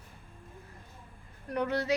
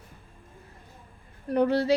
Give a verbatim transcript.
noodles